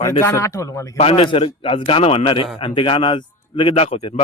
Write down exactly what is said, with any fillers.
Pande sir आठवलं मला Pande sir आज गाणं म्हणणार आहे आणि ते गाणं आज लगेच दाखवते.